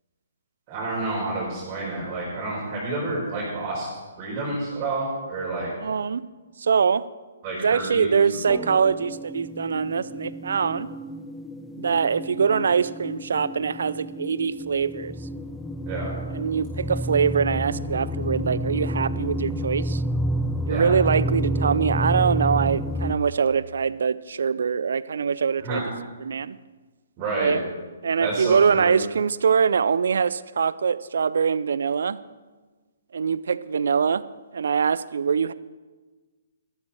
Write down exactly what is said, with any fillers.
I don't know how to explain it, like, I don't have you ever, like, lost freedoms at all? Or, like Um, so, like, there's hurt actually, there's people? psychology studies done on this, and they found that if you go to an ice cream shop and it has like eighty flavors, Yeah. and you pick a flavor and I ask you afterward, like, are you happy with your choice? You're Yeah. really likely to tell me, I don't know, I kind of wish I would have tried the sherbet, or I kind of wish I would have tried the Superman, right? Right. And if That's you go so to an ice true. cream store and it only has chocolate, strawberry, and vanilla, and you pick vanilla, and I ask you, were you